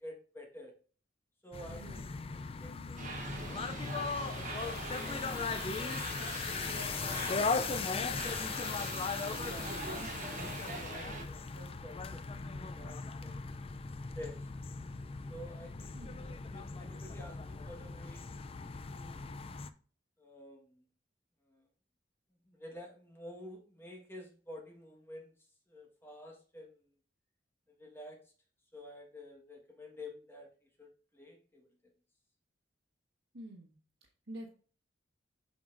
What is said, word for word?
get better. So I think it should be. A lot of people well, definitely don't ride these. There are some ramps that you can like ride over. Yes. So I think similarly the mountain bike is yeah, um, uh, rela- move, make his body movements uh, fast and relaxed. So I'd uh, recommend him that he should play table tennis. Hmm. And if